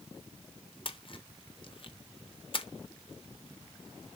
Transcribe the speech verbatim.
(no speech)